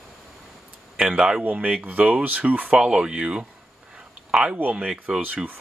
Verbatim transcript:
And I will make those who follow you, I will make those who